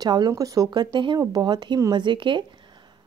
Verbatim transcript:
चावलों को सोक करते हैं वो बहुत ही मज़े के